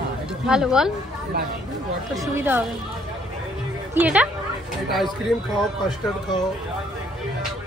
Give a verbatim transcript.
ভালো বল, তোর সুবিধা হবে। কি এটা? এটা আইসক্রিম খাও, কাস্টার্ড খাও।